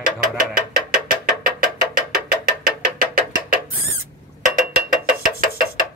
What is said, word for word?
घबरा रहा है।